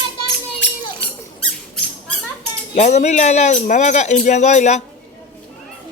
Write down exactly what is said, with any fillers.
လာသမီးလာလာမမကအိမ်ပြန်သွားပြီလား